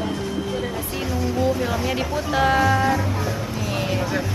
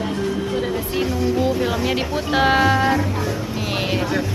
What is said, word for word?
Masih nunggu filmnya diputar. Nih.